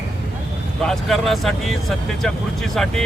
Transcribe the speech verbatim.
राजकारणासाठी, सत्तेच्या खुर्चीसाठी